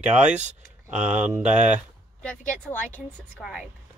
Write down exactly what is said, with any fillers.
guys, and uh, don't forget to like and subscribe.